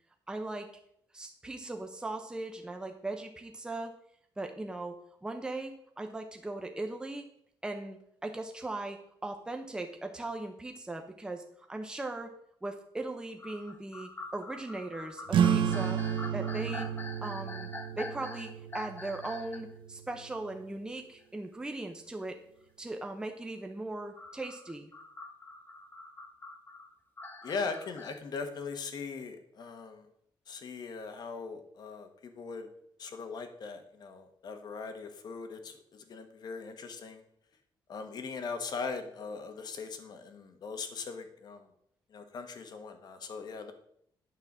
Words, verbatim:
I like s- pizza with sausage and I like veggie pizza. But you know, one day I'd like to go to Italy and I guess try authentic Italian pizza because I'm sure with Italy being the originators of pizza that they um, they probably add their own special and unique ingredients to it to uh, make it even more tasty. Yeah, I can I can definitely see um see uh, how uh people would sort of like that. You know, that variety of food. It's it's going to be very interesting. Um, eating it outside uh, of the states and, and those specific um you know countries and whatnot. So yeah,